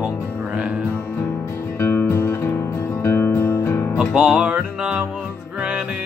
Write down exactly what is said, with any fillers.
on the ground. A pardon I was granted.